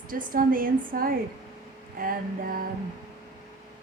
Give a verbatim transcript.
just on the inside. And um,